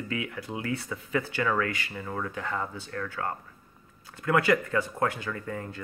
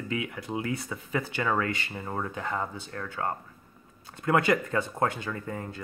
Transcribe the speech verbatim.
to be at least the fifth generation in order to have this airdrop. That's pretty much it. If you guys have questions or anything, just